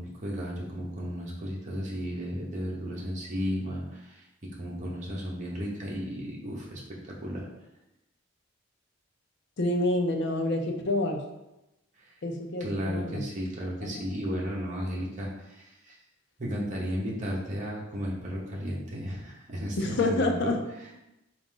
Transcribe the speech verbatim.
rico de gallo, como con unas cositas así de, de verduras encima y como con una sazón bien rica y uff, espectacular. Tremenda, no, habrá que probar. Eso qué rico, Claro que ¿verdad? sí, claro que sí. Y bueno, no, Angélica, me encantaría invitarte a comer perro caliente en este momento.